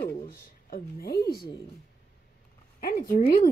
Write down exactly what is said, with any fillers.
Amazing. And it's really